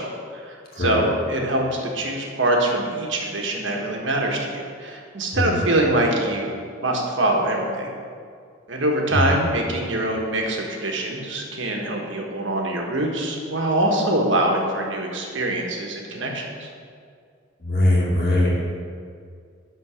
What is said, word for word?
So it helps to choose parts from each tradition that really matters to you, instead of feeling like you must follow everything. And over time, making your own mix of traditions can help you hold on to your roots while also allowing for new experiences and connections. Right, right.